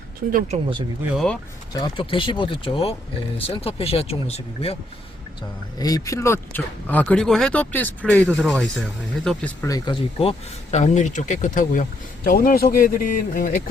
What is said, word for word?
순정 쪽 모습이고요. 자, 앞쪽 대시보드 쪽 예, 센터 페시아 쪽 모습이고요. 자, A 필러 쪽, 아 그리고 헤드업 디스플레이도 들어가 있어요. 예, 헤드업 디스플레이까지 있고, 자, 앞유리 쪽 깨끗하고요. 자, 오늘 소개해드린 에코